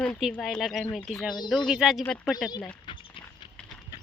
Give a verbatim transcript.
म्हणती बायला काय माहिती जावं दोघीच अजिबात पटत नाही.